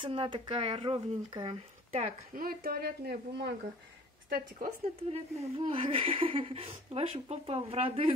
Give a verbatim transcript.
цена такая ровненькая. Так, ну и туалетная бумага. Кстати, классная туалетная бумага. Ваша попа обрадует.